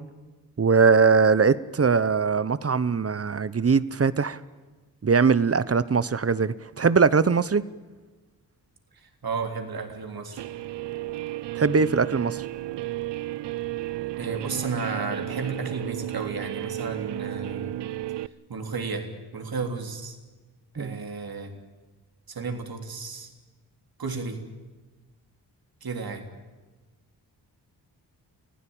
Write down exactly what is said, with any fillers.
ولقيت آه، مطعم آه، جديد فاتح، بيعمل اكلات مصري وحاجات زي كده. تحب الاكلات المصري؟ اه، بحب الاكل المصري. تحب ايه في الاكل المصري؟ إيه، بص انا بحب الاكل البيزك قوي، يعني مثلا آه، ملوخيه ملوخيه ورز، آه، صينيه بطاطس، كشري كده يعني.